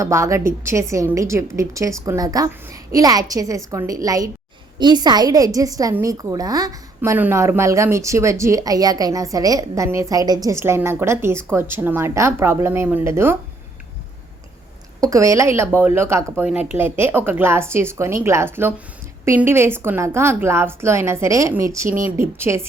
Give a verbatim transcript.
బాగా డిప్ చేసేయండి. డిప్ చేసుకున్నాక ఇలా యాడ్ చేసేసుకోండి. లైట్ ఈ సైడ్ ఎడ్జెస్లన్నీ కూడా మనం నార్మల్గా మిర్చి బజ్జీ అయ్యాకైనా సరే దాన్ని సైడ్ ఎడ్జెస్లు అయినా కూడా తీసుకోవచ్చు అనమాట, ప్రాబ్లం ఏమి ఉండదు. ఒకవేళ ఇలా బౌల్లో కాకపోయినట్లయితే ఒక గ్లాస్ తీసుకొని గ్లాస్లో పిండి వేసుకున్నాక ఆ గ్లాస్లో అయినా సరే మిర్చిని డిప్ చేసి